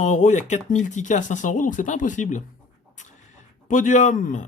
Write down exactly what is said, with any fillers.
euros, il y a quatre mille tickets à cinq cents euros, donc c'est pas impossible. Podium,